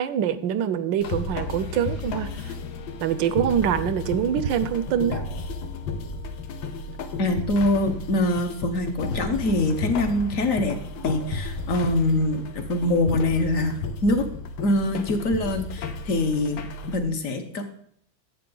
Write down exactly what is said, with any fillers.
sáng đẹp để mà mình đi Phượng Hoàng Cổ Trấn không Hoa? Tại vì chị cũng không rành nên là chị muốn biết thêm thông tin đó. À, tour uh, Phượng Hoàng Cổ Trấn thì tháng năm khá là đẹp. Thì um, mùa này là nước uh, chưa có lên thì mình sẽ cấp